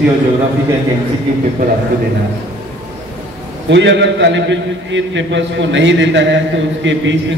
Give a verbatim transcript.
Geography का एक MCQ paper आपको देना है। कोई अगर तालिब इल्म इन पेपर्स को नहीं देता है तो उसके बीच में